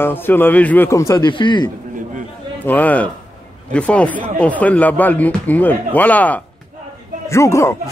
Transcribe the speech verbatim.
Si on avait joué comme ça depuis, ouais. Des fois on, on freine la balle nous-mêmes. Voilà. Joue grand.